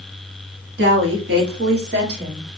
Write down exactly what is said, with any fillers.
Dowie faithfully sent him